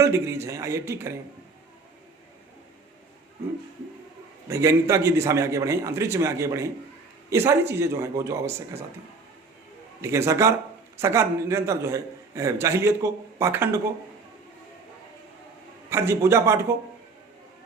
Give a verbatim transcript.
Degrees हैं, आई I T करें, वैज्ञानिकता की दिशा में आगे बढ़ें, अंतरिक्ष में आगे बढ़ें, ये सारी चीज़ें जो हैं वो जो आवश्यक है साथी। लेकिन सरकार सरकार निरंतर जो है जाहिलियत को, पाखंड को, फर्जी पूजा पाठ को